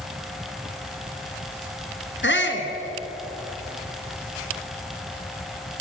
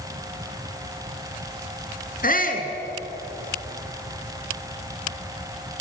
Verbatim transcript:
Hey!